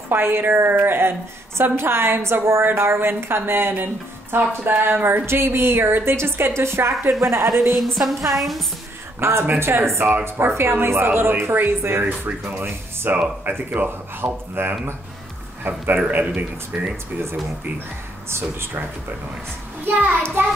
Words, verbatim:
quieter, and sometimes Aurora and Arwen come in and talk to them, or Jamie, or they just get distracted when editing sometimes. Not to uh, mention our dogs bark our family's really loudly, a little crazy very frequently, so I think it'll help them have a better editing experience because they won't be so distracted by noise. Yeah, that's